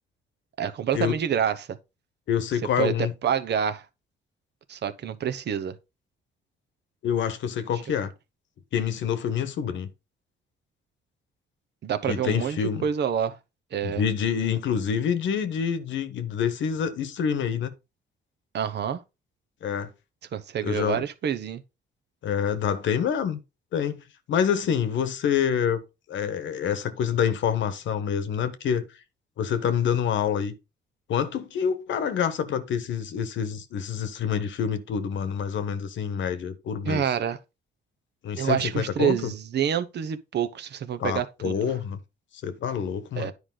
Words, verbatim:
É completamente Eu, de graça. eu sei Você qual é pode até um. pagar, só que não precisa. Eu acho que eu sei qual que Deixa eu- é. Quem me ensinou foi minha sobrinha. Dá pra E ver um tem monte de filme. coisa lá. É, De, de, inclusive de, de, de, desses stream aí, né? aham. É, Você consegue eu ver já. várias coisinhas. É, dá, tem mesmo, tem. Mas assim, você. É, essa coisa da informação mesmo, né? Porque você tá me dando uma aula aí. Quanto que o cara gasta pra ter esses, esses, esses streamers de filme e tudo, mano? Mais ou menos assim, em média, por mês? Cara, Uns eu cento e acho que uns cinquenta conto? trezentos e poucos, se você for Ah, pegar tudo. porra, você tá louco, mano. É.